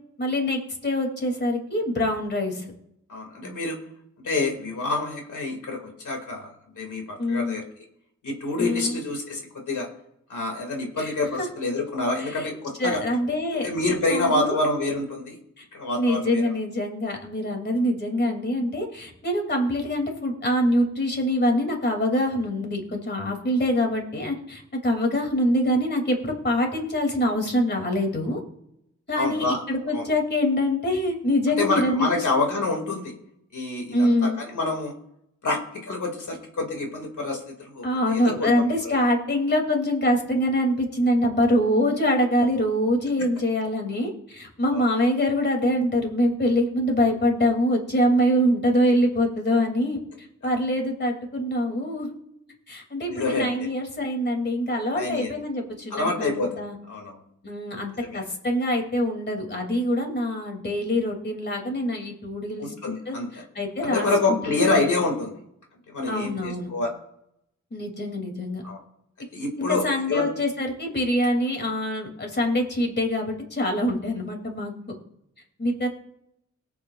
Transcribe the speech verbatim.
మళ్ళీ next day వచ్చేసరికి brown rice. అవును. అంటే మీరు అంటే వివాహం అయ్యాక ఇక్కడికొచ్చాక అంటే మీ భర్త గారి హ్మ్. దగ్గరికి ఈ టు డూ హ్మ్. లిస్ట్ చూసేసి కొద్దిగా ఆహ్, ఏదైనా ఇబ్బందికర పరిస్థితులు ఎదుర్కొన్నారా? ఎందుకంటే చ కొత్తగా అంటే అంటే మీరు పెరిగిన ఇప్పుడు వాతావరణం వేరుంటుంది. ఇక్కడ వాతావరణం నిజంగా. వేరుంటుంది. నిజంగా. మీరన్నది నిజంగా అండి. అంటే నేను కంప్లీట్‌గా అంటే ఫుడ్ ఆహ్, న్యూట్రిషన్ ఇవన్నీ నాకు అవగాహన ఉంది. కొంచెం ఆ ఫీల్డే గాబట్టి నాకు అవగాహన ఉంది గానీ, నాకెప్పుడు పాటించాల్సిన అవసరం రాలేదు. అవును. కానీ రా అవును. ఇక్కడికొచ్చాకేంటంటే అంటే నిజంగా మనకు మీరన్నట్టు మనకి అవగాహన ఉంటుంది. ఈ ఇదంతా. హ్మ్. కానీ మనము ప్రాక్టికల్‌గొచ్చేసరికి కొద్దిగా ఇబ్బంది పరిస్థితులు కొద్దిగా అవును. ఎదుర్కొంటాం అంటే పిల్లలు. స్టార్టింగ్‌లో కొంచెం కష్టంగానే అనిపించిందండి. అబ్బా! రోజు అడగాలి, రోజు ఏం చేయాలని. మా అవును. మామయ్య గారు గూడా అదే అంటారు. "మేము పెళ్ళికి ముందు భయపడ్డాము. వచ్చే అమ్మాయి ఉంటదో, ఎళ్ళిపోతదో అని. పర్లేదు తట్టుకున్నావు." అంటే ఇప్పటికి నిజమే అండి. తొమ్మిది ఇయర్స్ అయిందండి. ఇంకా తొమ్మిది ఇయర్స్. అలవాటయిపోయిందని చెప్పొచ్చు. నాకంత అలవాటయిపోతుంది. అవునవును. హ్మ్. అంత నిజమే. కష్టంగా అయితే ఉండదు. అది గూడా నా డైలీ రొటీన్‌లాగా నేను ఈ టూ డూ ఉంటుంది. లిస్ట్ అంతే. అయితే అంటే మనకొక రాసుకుంటాను. క్లియర్ ఐడియా ఉంటుంది. అంటే మనం ఏం అవునవును. చేసుకోవాలి. నిజంగా. నిజంగా. అవును. ఇక్ అయితే ఇంకా ఇప్పుడు సండే ఎవరు వచ్చేసరికి బిర్యానీ ఆహ్, సండే చీట్ డే గాబట్టి చాలా ఉంటాయన్నమాట మాకు. మిగతా